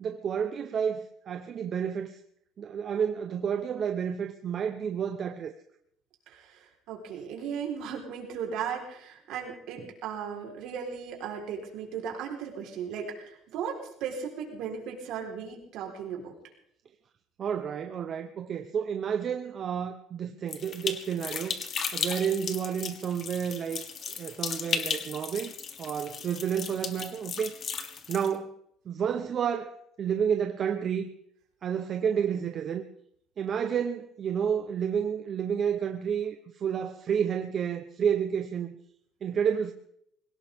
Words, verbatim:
the quality of life actually benefits, I mean, the quality of life benefits might be worth that risk. Okay, again, walk me through that, and it uh, really uh, takes me to the another question. Like, what specific benefits are we talking about? All right, all right. Okay, so imagine uh, this thing, this, this scenario, wherein you are in somewhere like uh, somewhere like Norway or Switzerland for that matter. Okay, now once you are living in that country as a second degree citizen, imagine you know living living in a country full of free healthcare, free education, incredible